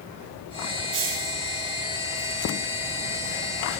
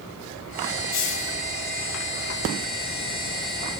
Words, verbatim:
(no speech)